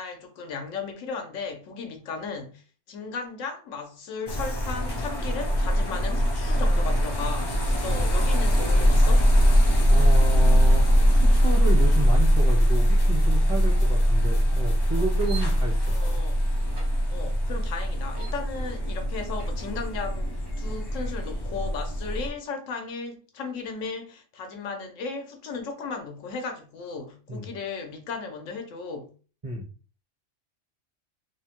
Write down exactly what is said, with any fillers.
조금 양념이 필요한데 고기 밑간은 진간장, 맛술, 설탕, 참기름, 다진 마늘, 후추 정도가 들어가. 너 여기 있는 재료는 있어? 어... 후추를 요즘 많이 써가지고 후추를 좀 사야 될 것 같은데 어, 그거 빼고는 다 있어. 어, 어, 그럼 다행이다. 일단은 이렇게 해서 뭐 진간장 두 큰술 넣고 맛술 일, 설탕 일, 참기름 일, 다진 마늘 일, 후추는 조금만 넣고 해가지고 고기를 밑간을 먼저 해줘. 음.